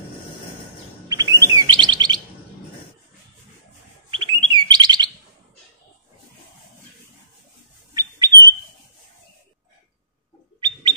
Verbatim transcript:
(no speech)